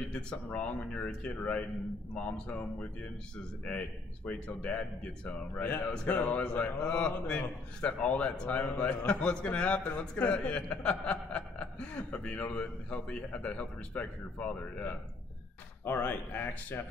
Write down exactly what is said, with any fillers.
You did something wrong when you were a kid, right? And mom's home with you, and she says, "Hey, just wait till dad gets home," right? Yeah. That was kind of always like, "Oh, oh no. They spent all that time oh, of like, no. what's gonna happen? What's gonna?" Yeah. But being able to healthy have that healthy respect for your father, yeah. All right, Acts chapter